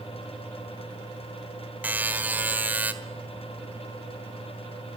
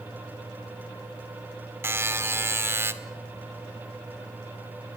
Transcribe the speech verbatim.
(no speech)